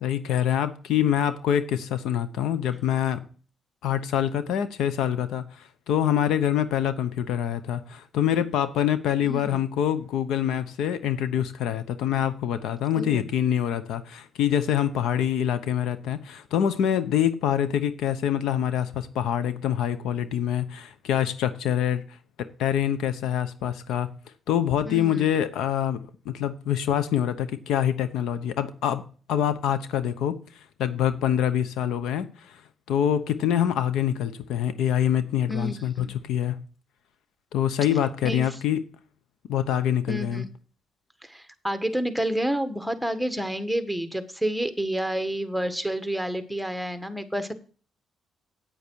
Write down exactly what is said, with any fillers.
सही कह रहे हैं आप कि मैं आपको एक किस्सा सुनाता हूँ। जब मैं आठ साल का था या छः साल का था, तो हमारे घर में पहला कंप्यूटर आया था। तो मेरे पापा ने पहली बार हम्म। हमको गूगल मैप से इंट्रोड्यूस कराया था। तो मैं आपको बताता हूँ, मुझे ओ। यकीन नहीं हो रहा था कि जैसे हम पहाड़ी इलाके में रहते हैं, तो हम उसमें देख पा रहे थे कि कैसे मतलब हमारे आसपास पहाड़ एकदम हाई क्वालिटी में, क्या स्ट्रक्चर है, टेरेन कैसा है आसपास का। तो बहुत ही मुझे हम्म। आ, मतलब विश्वास नहीं हो रहा था कि क्या ही टेक्नोलॉजी है। अब अब अब आप आज का देखो, लगभग पंद्रह बीस साल हो गए हैं, तो कितने हम आगे निकल चुके हैं, एआई में इतनी एडवांसमेंट हो हम्म। चुकी है। तो सही बात कह रही हैं आप इस। कि बहुत आगे निकल गए हम्म। हम। आगे तो निकल गए हैं और बहुत आगे जाएंगे भी। जब से ये एआई वर्चुअल रियलिटी आया है ना, मेरे को ऐसा